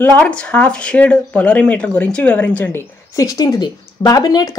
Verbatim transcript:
Lord's half shade పొలరిమీటర్ గురించి వివరించండి. సిక్స్టీన్త్ది బాబినెట్